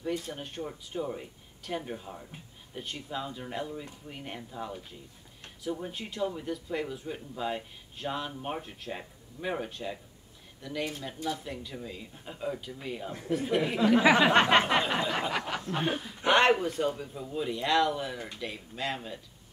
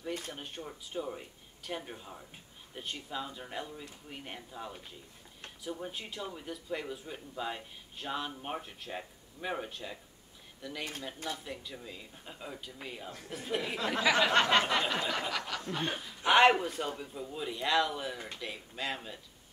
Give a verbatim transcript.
based on a short story, Tenderheart, that she found in an Ellery Queen anthology. So when she told me this play was written by John Maracek, Maracek, the name meant nothing to me, or to me, obviously. I was hoping for Woody Allen or Dave Mamet.